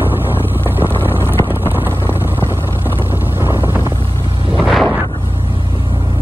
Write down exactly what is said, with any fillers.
(no speech)